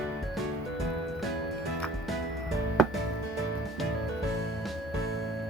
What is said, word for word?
(no speech)